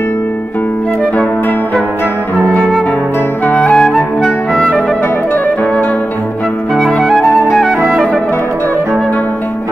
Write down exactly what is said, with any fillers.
(no speech)